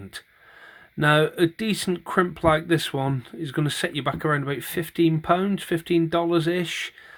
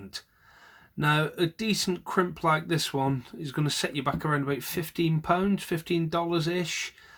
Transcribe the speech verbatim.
Now, a decent crimp like this one is going to set you back around about fifteen pounds, fifteen dollars-ish.